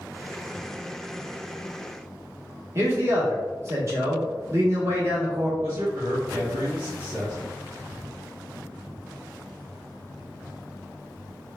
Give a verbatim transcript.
Here's the other, said Joe, leading the way down the corridor. Was it for her gathering success?